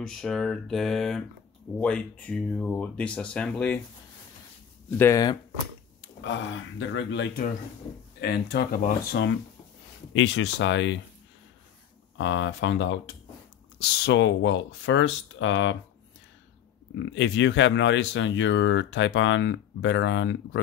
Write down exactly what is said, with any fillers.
share the way to disassembly the uh, the regulator and talk about some issues I uh, found out. So, well, first, uh, if you have noticed on your Taipan Veteran